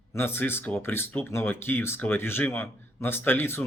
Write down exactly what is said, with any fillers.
нацистского преступного киевского режима на столицу